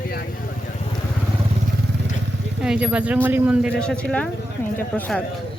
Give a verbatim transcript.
এই যে বজরংবলীর মন্দির এসেছিলাম, এই যে প্রসাদ।